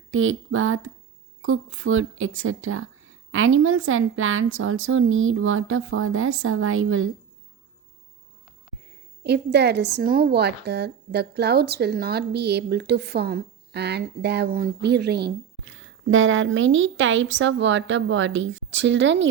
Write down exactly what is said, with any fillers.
take bath, cook food, et cetera. Animals and plants also need water for their survival. If there is no water, the clouds will not be able to form and there won't be rain. There are many types of water bodies. Children